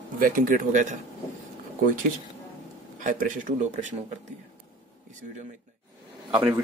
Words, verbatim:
Vacuum create हो गया था। कोई चीज high pressure to low pressure move करती है। इस वीडियो में इतना। आपने